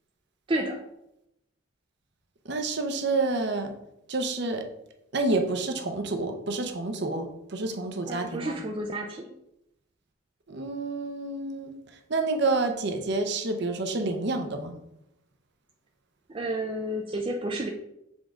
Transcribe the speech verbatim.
对的。那是不是就是那也不是重组，不是重组，不是重组家庭吗？不是重组家庭。嗯，那那个姐姐是比如说是领养的吗？呃，姐姐不是